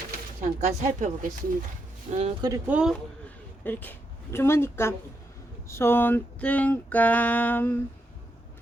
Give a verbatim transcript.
잠깐 살펴보겠습니다. 어, 그리고 이렇게 주머니감, 손등감,